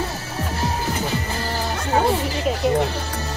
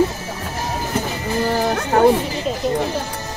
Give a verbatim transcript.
Tahu sedikit kayak gitu.